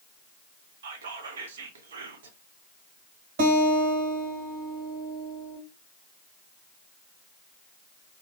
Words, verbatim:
I got a missing flute.